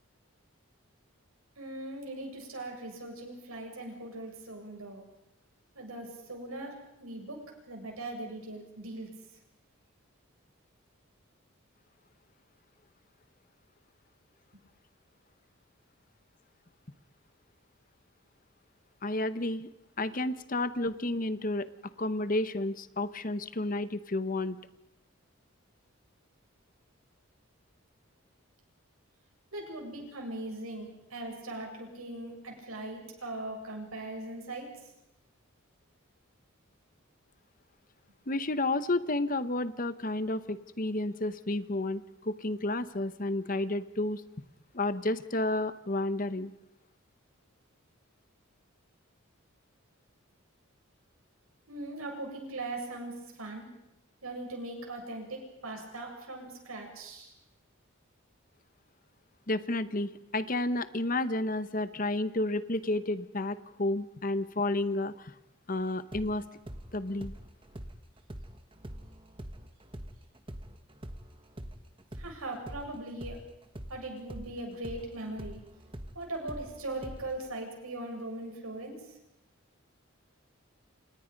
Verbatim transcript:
Mm, we need to start researching flights and hotels soon though. The sooner we book, the better the details, deals. I agree. I can start looking into accommodations options tonight if you want. That would be amazing. I'll start looking at flight uh, comparison sites. We should also think about the kind of experiences we want cooking classes and guided tours or just uh, wandering. Mm, a cooking class sounds fun. Learning to make authentic pasta from scratch. Definitely. I can imagine us uh, trying to replicate it back home and falling uh, uh, immersively. Haha, probably, but it would be a great memory. What about historical sites beyond Roman Florence?